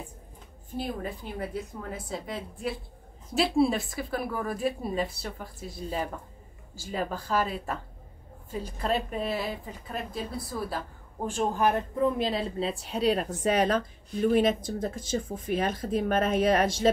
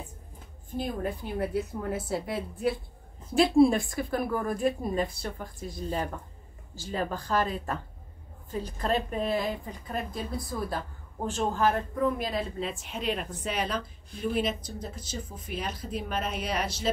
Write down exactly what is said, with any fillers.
فنيونه فنيونه ديال المناسبات ديال ديال النفس كيف كنقولوا ديال النفس. شوف اختي جلابه جلابه خريطه في الكريب في الكريب ديال بن سوده وجوهرات بروميان البنات حريره غزاله اللوينات نتوما كتشوفوا فيها الخدمه راه هي الجلابه